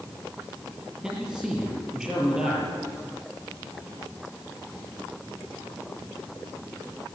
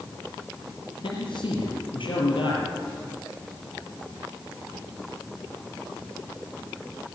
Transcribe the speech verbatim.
Can't see you. Michelle and I.